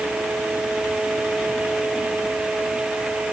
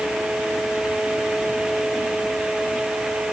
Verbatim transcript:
(no speech)